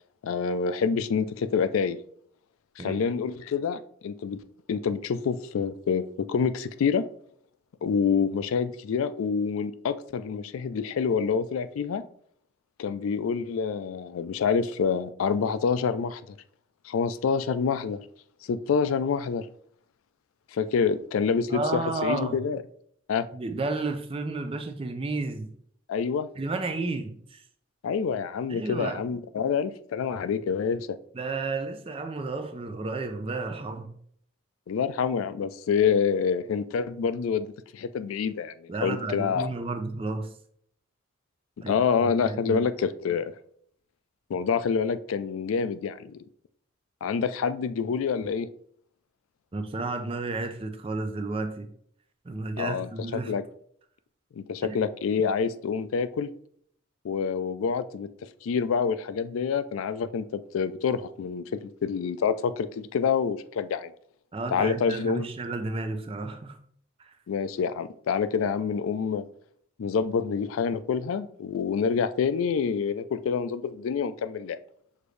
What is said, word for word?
أنا ما باحبش إن أنت كده تبقى تايه. إمم. خلّينا نقول كده أنت بت أنت بتشوفه في في في comics كتيرة ومشاهد كتيرة، ومن أكتر المشاهد الحلوة اللي هو طلع فيها كان بيقول مش عارف أربعتاشر محضر، خمستاشر محضر، ستاشر محضر. فاكر كان لابس لبس واحد صعيدي آه كده. ها؟ ده اللي في فيلم الباشا تلميذ، أيوه. سليمان عيد. أيوه يا عم كده يا أيوه، عم، أنا ألف سلام عليك يا باشا. ده لسه يا عم متوفي من قريب، الله يرحمه. الله يرحمه يا عم، بس هنتات برضه ودتك في حتت بعيدة يعني، لا لا، حاولت كده. تعبتني برضه خلاص. اه اه لا خلي بالك كانت موضوع، خلي بالك كان جامد يعني. عندك حد تجيبهولي ولا ايه؟ أنا بصراحة دماغي عطلت خالص دلوقتي، اه المجال. انت شكلك انت شكلك ايه عايز تقوم تاكل و- وجعت بالتفكير بقى والحاجات ديت. انا عارفك انت بت- بترهق من فكرة ال- تقعد تفكر كتير كده، وشكلك جعان. اه، انت تعالى عارف طيب أنا مش نقوم. شغل دماغي بصراحة. ماشي يا عم، تعالى كده يا عم نقوم نظبط نجيب حاجة ناكلها ونرجع تاني ناكل كده ونظبط الدنيا ونكمل لعب.